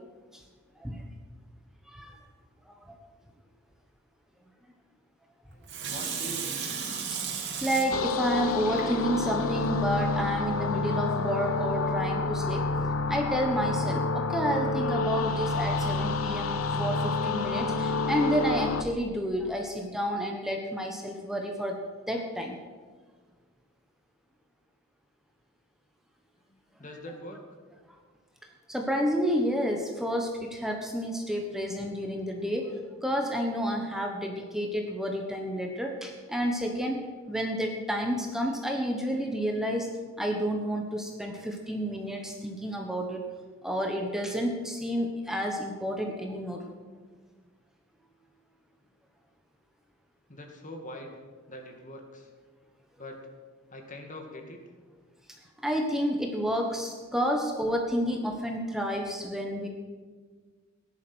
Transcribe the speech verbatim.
Like if I am overthinking something but I am in the middle of work or trying to sleep, I tell myself, okay, I'll think about this at seven p m for fifteen minutes, and then I actually do it. I sit down and let myself worry for that time. Surprisingly, yes. First, it helps me stay present during the day because I know I have dedicated worry time later. And second, when that times comes, I usually realize I don't want to spend fifteen minutes thinking about it, or it doesn't seem as important anymore. I think it works because overthinking often thrives when we